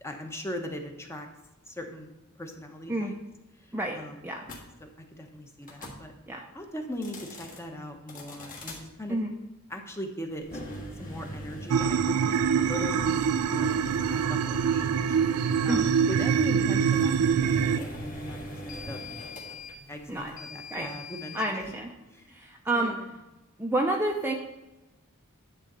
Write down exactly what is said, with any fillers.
I- I'm sure that it attracts certain personality Mm. types. Right. Um, Yeah. so I could definitely see that, but Yeah. I'll definitely need to check that out more and just kind of hmm actually give it some more energy and just literally explore it at the page, um, with every intention of actually using it and not just end up, you know, exiting Not for that right. tab I eventually. understand. Um, one other thing